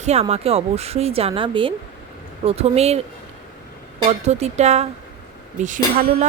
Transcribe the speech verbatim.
দেখে আমাকে অবশ্যই জানাবেন প্রথমের পদ্ধতিটা বেশি ভালো লাগে